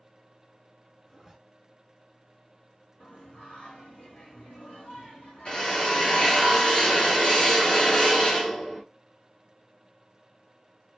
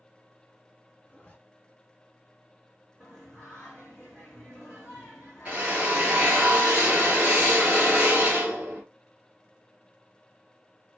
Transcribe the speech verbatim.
(no speech)